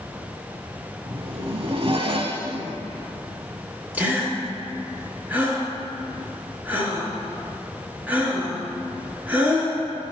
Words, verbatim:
(no speech)